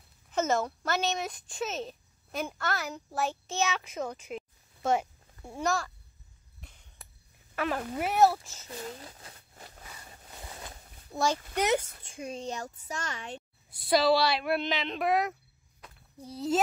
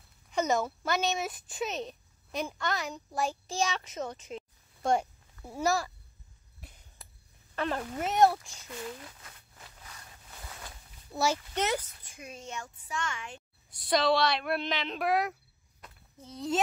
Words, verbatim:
Hello, my name is Tree, and I'm like the actual tree, but not, I'm a real tree, like this tree outside. So I remember? Yeah.